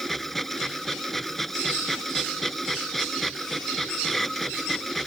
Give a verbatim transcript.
(no speech)